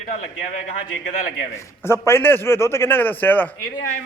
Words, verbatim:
ਜਿਹੜਾ ਲੱਗਿਆ ਹੋਇਆ ਹਾਂ ਜਿੱਗ ਦਾ ਲੱਗਿਆ ਹੋਇਆ। ਅੱਛਾ ਪਹਿਲੇ ਸੂਏ ਦੁੱਧ ਕਿੰਨਾ ਕੁ ਦੱਸਿਆ ਇਹਦਾ? ਇਹਦੇ ਐ